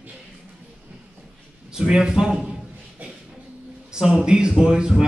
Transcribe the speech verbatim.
So we have found some of these boys who